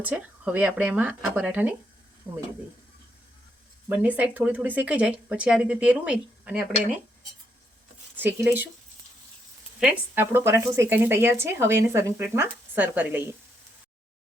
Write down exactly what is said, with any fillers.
છે હવે આપણે એમાં આ પરાઠાને ઉમેરી દઈએ. બંને સાઈડ થોડી થોડી શેકાઈ જાય પછી આ રીતે તેલ ઉમેરી અને આપણે એને શેકી લઈશું. ફ્રેન્ડ્સ, આપણો પરાઠો શેકાઈને તૈયાર છે. હવે એને સર્વિંગ પ્લેટમાં સર્વ કરી લઈએ.